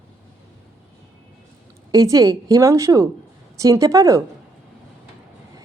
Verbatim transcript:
এই যে হিমাংশু, চিনতে পারো?